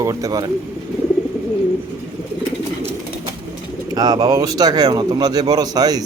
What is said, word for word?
করতে পারেন। হ্যাঁ বাবা উষ্টা খাইও না, তোমরা যে বড় সাইজ